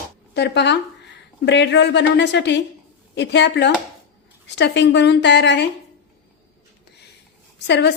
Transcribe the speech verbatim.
तर पहा, bread roll बनवण्यासाठी इथे आपलं स्टफिंग बनवून तयार आहे. सर्व